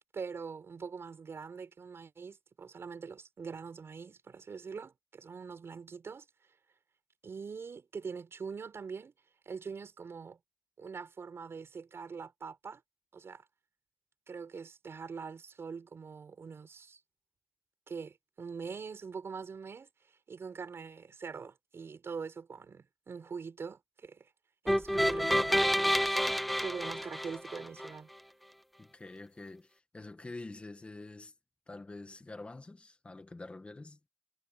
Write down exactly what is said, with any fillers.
pero un poco más grande que un maíz, tipo solamente los granos de maíz, por así decirlo, que son unos blanquitos, y que tiene chuño también. El chuño es como una forma de secar la papa, o sea, creo que es dejarla al sol como unos, ¿qué? Un mes, un poco más de un mes, y con carne de cerdo, y todo eso con un juguito que es muy rico, que es lo más característico de mi ciudad. Ok, ok. Eso que dices es tal vez garbanzos, a lo que te refieres.